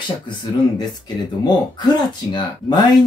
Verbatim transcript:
クシャクするんですけれども、クラッチが前に